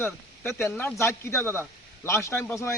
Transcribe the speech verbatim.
तर त्यांना जाग कित्याक जाता लास्ट टाइम पासून